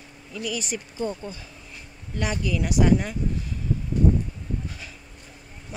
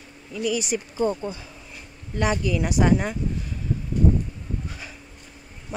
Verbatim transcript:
iniisip ko ko lagi na sana